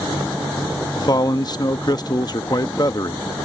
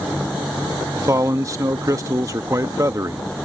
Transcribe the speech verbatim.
Fallen snow crystals are quite feathery.